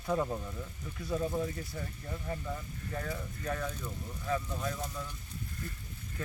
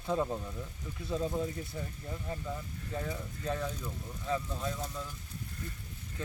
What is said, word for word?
arabaları, öküz arabaları geçerken hem de yaya, yaya yolu hem de hayvanların